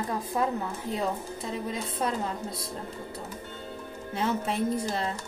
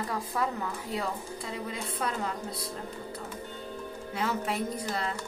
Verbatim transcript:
Nějaká farma, jo, tady bude farma, myslím potom. Nemám peníze.